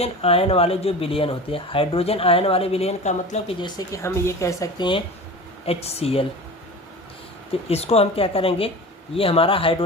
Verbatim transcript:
hydrogen ion वाले जो विलयन होते हैं, हाइड्रोजन आयन वाले विलयन का मतलब कि जैसे कि हम ये कह सकते हैं एच सी एल, तो इसको हम क्या करेंगे, ये हमारा हाइड्रोजन